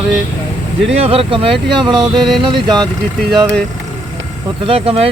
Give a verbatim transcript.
ਜਿਹੜੀਆਂ ਫਿਰ ਕਮੇਟੀਆਂ ਬਣਾਉਂਦੇ ਨੇ ਇਹਨਾਂ ਦੀ ਜਾਂਚ ਕੀਤੀ ਜਾਵੇ। ਉੱਥੇ ਦਾ ਕਮੇਟੀ